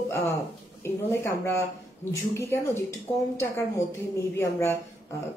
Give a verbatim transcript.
you know like আমরা ঝুঁকি কেন যে একটু কম টাকার মধ্যে মেবি আমরা